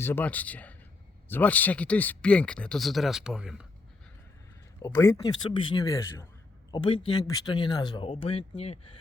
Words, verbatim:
Zobaczcie, zobaczcie jakie to jest piękne, to co teraz powiem. Obojętnie w co byś nie wierzył, obojętnie jakbyś to nie nazwał, obojętnie